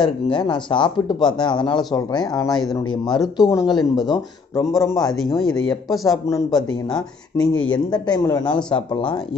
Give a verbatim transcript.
இருக்குங்க. நான் சாப்பிட்டு பார்த்தேன், அதனால் சொல்கிறேன். ஆனால் இதனுடைய மருத்துவ குணங்கள் என்பதும் ரொம்ப ரொம்ப அதிகம். இதை எப்போ சாப்பிடணுன்னு பார்த்தீங்கன்னா, நீங்கள் எந்த டைமில் வேணாலும் சாப்பிட்லாம்.